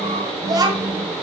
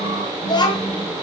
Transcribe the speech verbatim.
Yeah.